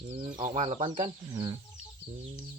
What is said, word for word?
อืมออกมาละปั้นกันอืมอืม